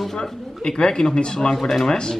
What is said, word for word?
Ik werk hier nog niet zo lang voor de N O S.